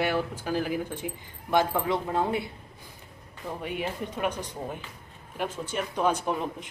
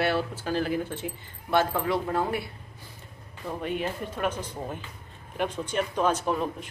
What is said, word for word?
और कुछ करने लगी, मैं सोची बाद का व्लॉग बनाऊंगी, तो वही है। फिर थोड़ा सा सो गई, फिर अब सोची अब तो आज का व्लॉग तो